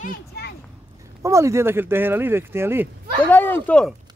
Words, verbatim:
Vamos ali dentro daquele terreno ali, ver o que tem ali. Pega aí, Heitor.